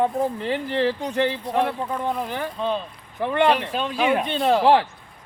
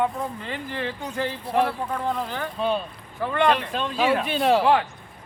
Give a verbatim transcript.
આપણો મેઇન જે હેતુ છે એ પકડ પકડવાનો છે. હા સવલા સૌજીને બસ